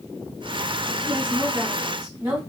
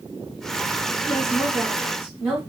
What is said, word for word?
There's no benefits, no